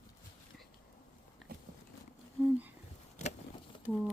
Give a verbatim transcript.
Wow.